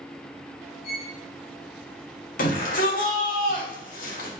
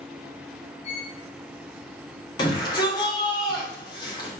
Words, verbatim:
Come on!